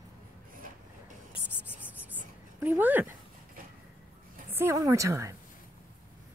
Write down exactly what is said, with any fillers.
What do you want? Say it one more time.